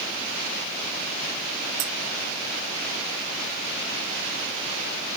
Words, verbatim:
(no speech)